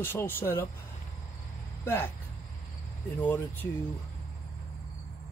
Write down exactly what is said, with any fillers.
this whole setup back in order to